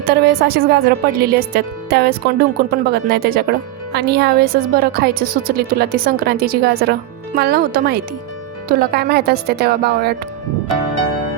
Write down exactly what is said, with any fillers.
तर वेळेस अशीच गाजरं पडलेली असतात, त्यावेळेस कोण ढुंकून पण बघत नाही त्याच्याकडं. आणि ह्यावेळेसच बरं खायचं सुचली तुला ती संक्रांतीची गाजरं. मला नव्हतं माहिती. तुला काय माहीत असते तेव्हा बावळट.